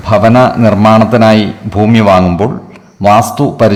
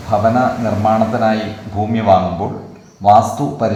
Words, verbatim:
ഭവന നിർമ്മാണത്തിനായി ഭൂമി വാങ്ങുമ്പോൾ വാസ്തു